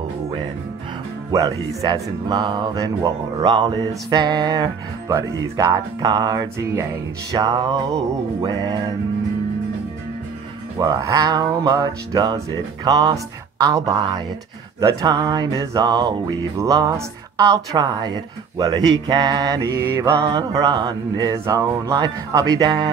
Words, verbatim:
Well, he says in love and war all is fair, but he's got cards he ain't showing. Well, how much does it cost? I'll buy it. The time is all we've lost. I'll try it. Well, he can't even run his own life. I'll be damned.